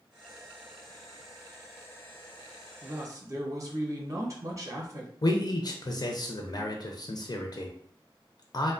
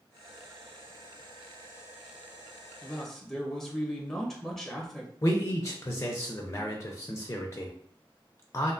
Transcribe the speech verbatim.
Thus, there was really not much affect. We each possess the merit of sincerity. Art